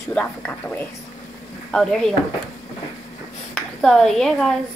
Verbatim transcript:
Shoot, I forgot the rest. Oh, there you go. So, yeah, guys.